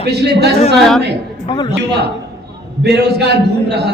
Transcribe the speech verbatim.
पिछले दस साल में युवा बेरोजगार घूम रहा